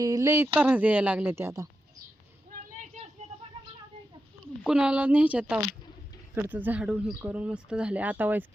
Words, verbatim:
लई त्रास द्यायला लागले ते आता. कुणाला न्यायच्या ताव इकडचं झाडून हे करून मस्त झाले आता वाईस